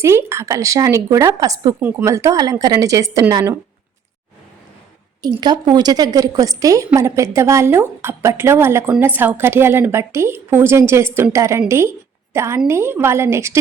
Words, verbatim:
ఆ కలశానికి కూడా పసుపు కుంకుమలతో అలంకరణ చేస్తున్నాను. ఇంకా పూజ దగ్గరికి వస్తే మన పెద్దవాళ్ళు అప్పట్లో వాళ్ళకున్న సౌకర్యాలను బట్టి పూజను చేస్తుంటారండి. దాన్ని వాళ్ళ నెక్స్ట్